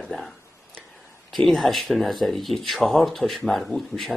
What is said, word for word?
که این هشت نظریه چهار تاش مربوط میشن